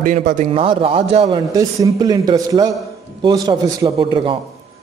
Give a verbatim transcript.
அப்படின்னு பார்த்தீங்கன்னா ராஜா வந்துட்டு சிம்பிள் இன்ட்ரெஸ்ட்டில் போஸ்ட் ஆஃபீஸில் போட்டிருக்கான்.